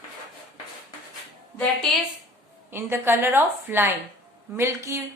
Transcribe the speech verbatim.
that is in the color of lime, milky